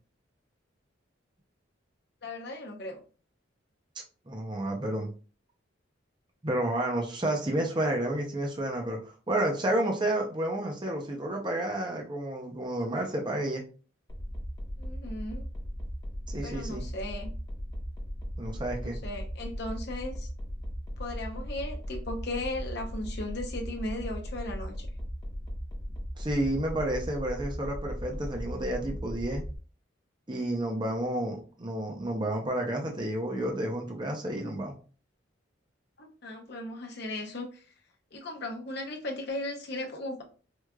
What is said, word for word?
La verdad yo no creo. Oh, pero, pero, bueno, o sea, sí me suena, creo que sí me suena, pero, bueno, sea como sea, podemos hacerlo. Si toca pagar como, como normal, se paga y ya. Ujú, Sí, sí, pero no sí. sé, No sabes no qué. sé. Entonces, podríamos ir tipo que la función de siete y media, ocho de la noche. Sí, me parece, me parece que son horas perfectas. Salimos de allá tipo diez y nos vamos, no, nos vamos para la casa. Te llevo yo, te dejo en tu casa y nos vamos. Ah, podemos hacer eso. Y compramos una crispetica ahí en el cine como